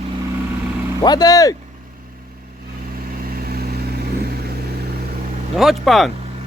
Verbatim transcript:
Władek! No chodź pan!